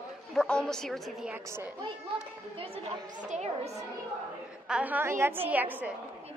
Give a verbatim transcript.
We're almost here to the exit. Wait, look, there's an upstairs. Uh-huh, and that's the exit.